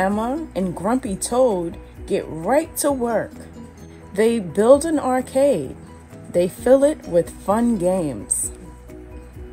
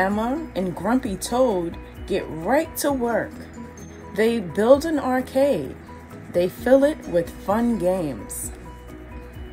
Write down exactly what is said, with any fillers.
Grandma and Grumpy Toad get right to work. They build an arcade. They fill it with fun games.